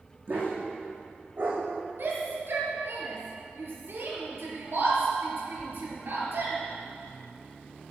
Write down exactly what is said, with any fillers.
(no speech)